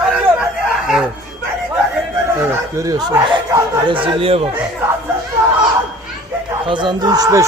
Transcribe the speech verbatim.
Evet. Evet görüyorsunuz. Rezilliğe bakın. Kazandı üç beş.